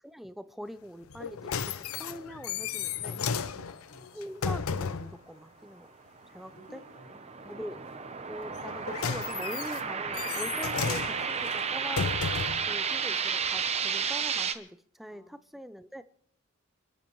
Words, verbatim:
그냥 이거 버리고 우리 빨리 이렇게 설명을 해주는데 찐따기는 무조건 맡기는 거. 제가 근데 우리 뭐 다들 녹수가 좀 멀리 가거나 얼굴에 그 친구가 따라 그 친구 있어서 가 저를 따라가서 이제 기차에 탑승했는데